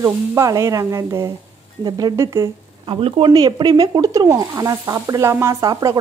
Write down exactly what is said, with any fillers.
ரொம்ப அலையிறாங்க இந்த இந்த ப்ரெட்டுக்கு. அவளுக்கு ஒன்று எப்படியுமே கொடுத்துருவோம், ஆனால் சாப்பிடலாமா சாப்பிடக்கூடாது